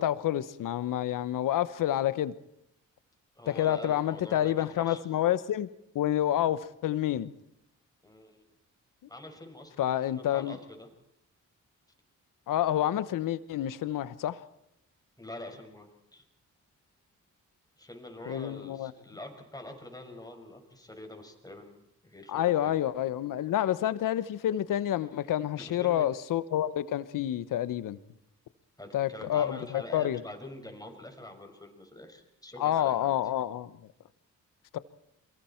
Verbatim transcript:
وخلص، ما ما يعني ما وقفل على كده. انت هو كده هتبقى لا عملت الموضوع ده تقريبا جه خمس اصلا. مواسم و- واه في فيلمين. مم. عمل فيلم اصلا الفيلم فانت، بتاع القطر ده. اه هو عمل فيلمين مش فيلم واحد صح؟ لا لا، فيلم واحد. فيلم اللي هو فيلم ال- واحد. الارك بتاع القطر ده، اللي هو القطر السريع ده، بس تقريبا غير الفيلم ايوه التاني. ايوه ايوه، م- لا بس انا بيتهيألي في فيلم تاني لما كان هشيرة الفيلم الصوت هو اللي كان فيه تقريبا. بتاع الك- كانت اه عملت بتاع حلقات القرية. بعدين جمعوهم في الاخر عملوا الفيلم في الاخر، بس هو اه كان حلقات اه عادي. اه اه افتكرت.